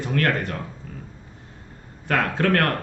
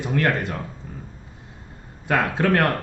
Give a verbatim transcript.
정리가 되죠. 음. 자, 그러면